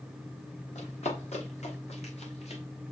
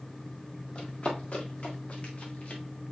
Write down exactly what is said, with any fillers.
(no speech)